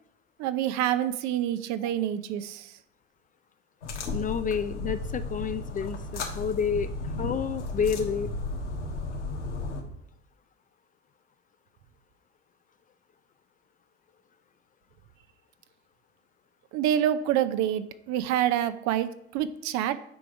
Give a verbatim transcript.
Uh, we haven't seen each other in ages. No way, that's a coincidence. How they, how were they? They looked great. We had a quite quick chat,